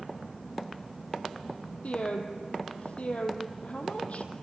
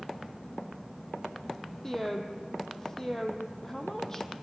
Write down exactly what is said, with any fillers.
Theo, Theo, how much?